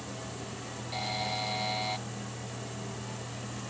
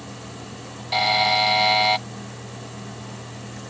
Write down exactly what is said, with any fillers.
(no speech)